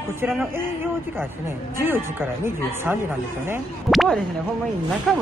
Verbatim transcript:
こちらの営業時間ですね、じゅうじからにじゅうさんじなんですよね。ここはですね、ほんまに中も